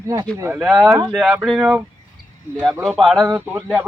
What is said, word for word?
લેબડી નો લેબડો પાડે તો તો જ લેબડો